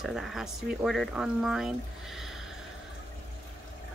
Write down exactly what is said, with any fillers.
so that has to be ordered online.